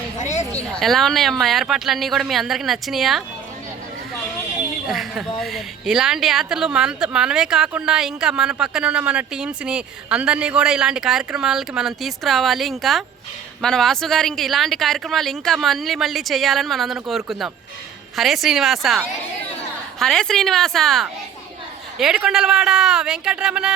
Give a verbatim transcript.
ఎలా ఉన్నాయమ్మా ఏర్పాట్లన్నీ కూడా మీ అందరికి నచ్చినాయా? ఇలాంటి యాత్రలు మన మనమే కాకుండా ఇంకా మన పక్కన ఉన్న మన టీమ్స్ని అందరినీ కూడా ఇలాంటి కార్యక్రమాలకి మనం తీసుకురావాలి. ఇంకా మన వాసు గారు ఇంకా ఇలాంటి కార్యక్రమాలు ఇంకా మళ్ళీ మళ్ళీ చేయాలని మనందరం కోరుకుందాం. హరే శ్రీనివాస, హరే శ్రీనివాస, ఏడుకొండలవాడ వెంకటరమణ.